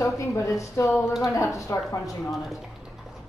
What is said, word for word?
soaking, but it's still, they're going to have to start crunching on it.